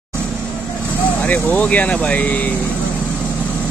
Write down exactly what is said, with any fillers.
अरे हो गया ना भाई।